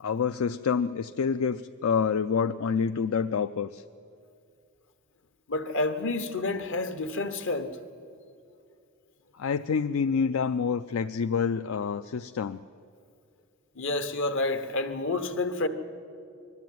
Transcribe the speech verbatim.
Our system still gives a reward only to the toppers. But every student has different strength. I think we need a more flexible uh, system. Yes, you are right, and more student friendly.